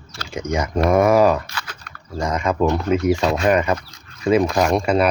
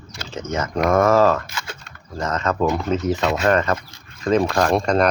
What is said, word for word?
แกะยากเนาะเวลาครับผมวิธีเสาห้าครับเล่มขลังขนาด